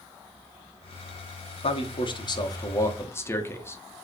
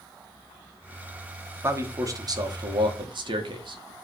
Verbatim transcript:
Bobby forced himself to walk up the staircase.